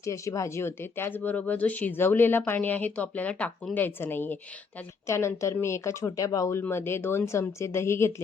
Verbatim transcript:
ची अशी भाजी होते। त्याचबरोबर जो शिजवलेला पाणी आहे तो आपल्याला टाकून द्यायचा नाही आहे। त्यानंतर मी एका छोट्या बाउलमध्ये दोन चमचे दही घेतले